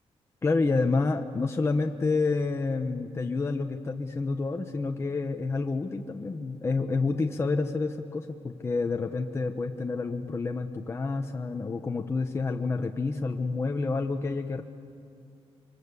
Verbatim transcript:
Claro, y además no solamente te ayuda en lo que estás diciendo tú ahora, sino que es algo útil también. Es, es útil saber hacer esas cosas porque de repente puedes tener algún problema en tu casa, o como tú decías, alguna repisa, algún mueble o algo que haya que